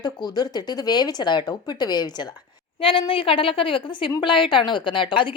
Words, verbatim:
കുതിർത്തിട്ട് ഇത് വേവിച്ചതാണ് കേട്ടോ, ഉപ്പിട്ട് വേവിച്ചതാണ്. ഞാനിന്ന് ഈ കടലക്കറി വെക്കുന്നത് സിമ്പിളായിട്ടാണ് വെക്കുന്നത് കേട്ടോ. അധികം